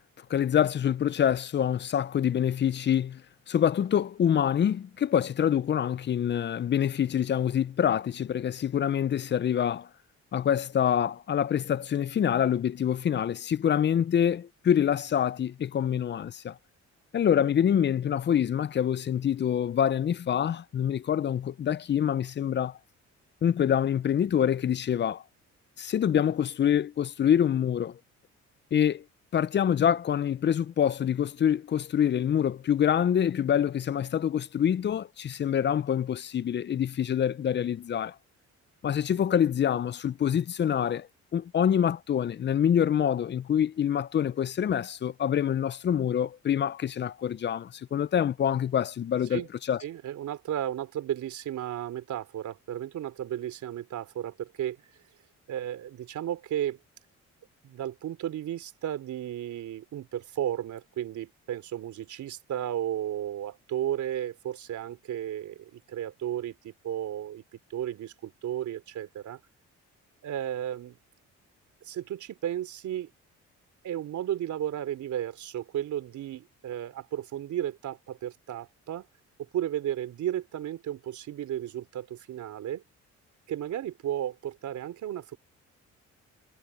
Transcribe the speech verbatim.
Focalizzarsi sul processo ha un sacco di benefici, soprattutto umani, che poi si traducono anche in eh, benefici, diciamo così, pratici, perché sicuramente si arriva a questa alla prestazione finale, all'obiettivo finale, sicuramente più rilassati e con meno ansia. E allora mi viene in mente un aforisma che avevo sentito vari anni fa, non mi ricordo anco da chi, ma mi sembra comunque da un imprenditore che diceva: "Se dobbiamo costrui costruire un muro e partiamo già con il presupposto di costrui costruire il muro più grande e più bello che sia mai stato costruito, ci sembrerà un po' impossibile e difficile da da realizzare. Ma se ci focalizziamo sul posizionare u ogni mattone nel miglior modo in cui il mattone può essere messo, avremo il nostro muro prima che ce ne accorgiamo." Secondo te è un po' anche questo il bello del Sì, processo? sì, è un'altra un'altra bellissima metafora, veramente un'altra bellissima metafora perché, ehm, diciamo che dal punto di vista di un performer, quindi penso musicista o attore, forse anche i creatori tipo i pittori, gli scultori, eccetera, ehm, se tu ci pensi è un modo di lavorare diverso, quello di eh, approfondire tappa per tappa, oppure vedere direttamente un possibile risultato finale che magari può portare anche a una